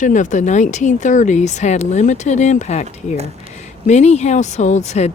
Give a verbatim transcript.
of the nineteen thirties had limited impact here. Many households had